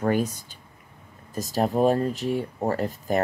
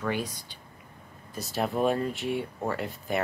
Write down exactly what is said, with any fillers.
embraced this devil energy, or if they're